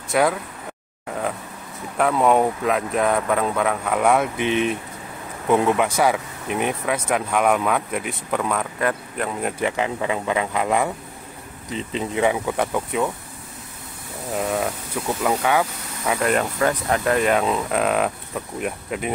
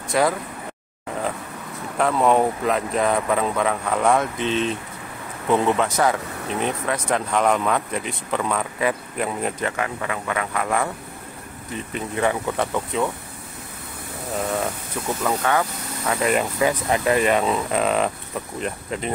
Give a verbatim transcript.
uh, kita mau belanja barang-barang halal di Bongo Basar. Ini Fresh dan Halal Mart, jadi supermarket yang menyediakan barang-barang halal di pinggiran kota Tokyo. Uh, cukup lengkap, ada yang fresh, ada yang uh, beku ya. Jadi